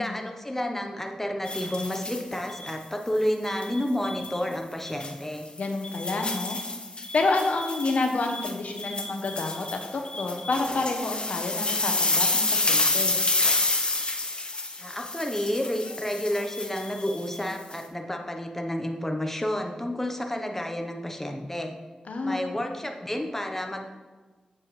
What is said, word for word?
Naalok sila ng alternatibong mas ligtas at patuloy na minomonitor ang pasyente. Ganun pala, no? Pero ano ang ginagawa ng tradisyonal na manggagamot at doktor para pareho tayo na natatanggap ng pasyente? Actually, regular silang nag-uusap at nagpapalitan ng impormasyon tungkol sa kalagayan ng pasyente. Ah. May workshop din para mag